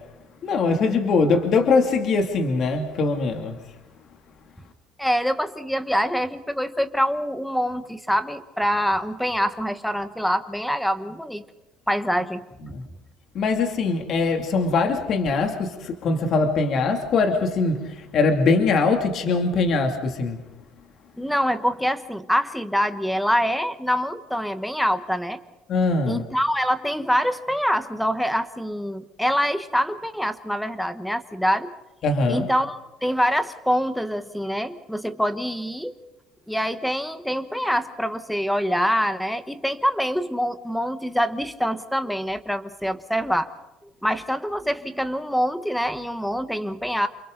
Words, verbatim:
Não, essa é de boa. Deu, deu pra seguir assim, né? Pelo menos. É, deu pra seguir a viagem, aí a gente pegou e foi pra um, um monte, sabe? Pra um penhasco, um restaurante lá, bem legal, bem bonito. Paisagem. Mas assim, é, são vários penhascos. Quando você fala penhasco, era tipo assim, era bem alto e tinha um penhasco, assim. Não, é porque assim, a cidade, ela é na montanha, bem alta, né? Ah, Então, ela tem vários penhascos, ao re- assim, ela está no penhasco, na verdade, né, a cidade. aham. Então, tem várias pontas, assim, né? Você pode ir, e aí tem, tem o penhasco para você olhar, né? E tem também os mon- montes a- distantes também, né, para você observar. Mas tanto você fica no monte, né, em um monte, em um penhasco,